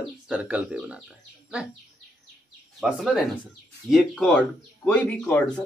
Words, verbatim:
Circle पे बनाता है ना। बात समझ रहे हैं ना सर। ये कॉर्ड, कोई भी कॉर्ड सर